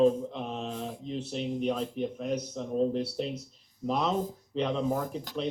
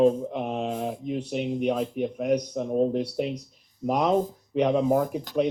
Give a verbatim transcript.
uh, using the I P F S and all these things. Now we have a marketplace